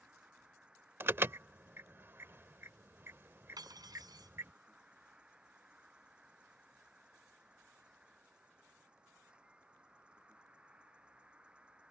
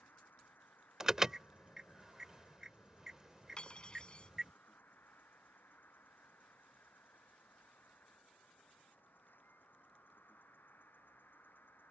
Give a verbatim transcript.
(no speech)